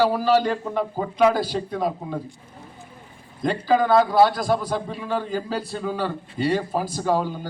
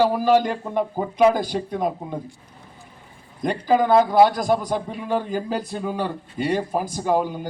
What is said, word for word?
ఉన్నా లేకున్నా కొట్లాడే శక్తి నాకున్నది. ఎక్కడ నాకు రాజ్యసభ సభ్యులు ఉన్నారు, ఎమ్మెల్సీలు ఉన్నారు, ఏ ఫండ్స్ కావాలన్నది